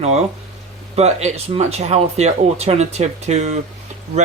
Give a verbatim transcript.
oil, but it's much healthier alternative to